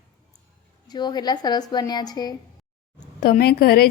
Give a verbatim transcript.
જુઓ કેટલા સરસ બન્યા છે. તમે ઘરે